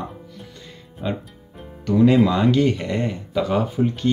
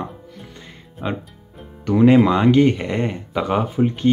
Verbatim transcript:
और तूने मांगी है तगाफुल की